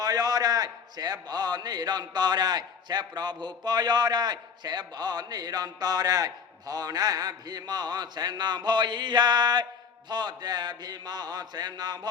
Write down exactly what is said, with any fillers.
पयरे से निरंतर से प्रभु पयरे से निरंतर भने भीम से न भई है भजे भीम से न